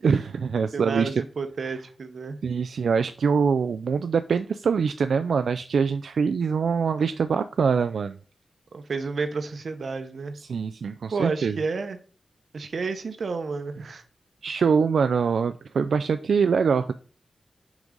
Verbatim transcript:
Essa Cenários lista. hipotéticos, né? Sim, sim, eu acho que o mundo depende dessa lista, né, mano? Acho que a gente fez uma lista bacana, mano. Fez um bem pra sociedade, né? Sim, sim, com Pô, acho que certeza. é. Acho que é isso então, mano. Show, mano. Foi bastante legal.